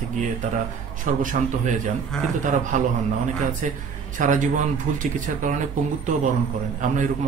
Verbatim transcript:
গিয়ে তারা সর্বশান্ত হয়ে যান, কিন্তু তারা ভালো হন না। অনেকে আছে সারা জীবন ভুল চিকিৎসার কারণে পঙ্গুত্ব বরণ করেন। আমরা এরকম